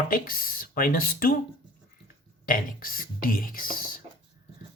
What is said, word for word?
cot x minus two tan x dx.